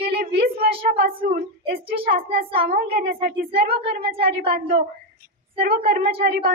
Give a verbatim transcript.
गेले वीस वर्षापासून एस टी शासनात सामावून घेण्यासाठी सर्व कर्मचारी बांधव सर्व कर्मचारी